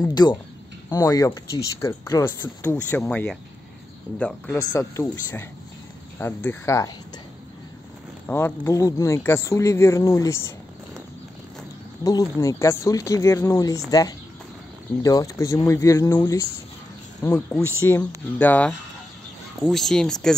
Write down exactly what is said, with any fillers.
Да, моя птичка, красотуся моя. Да, красотуся. Отдыхает. Вот блудные косули вернулись. Блудные косульки вернулись, да? Да, скажи, мы вернулись. Мы кусаем, да. Кусаем, сказать.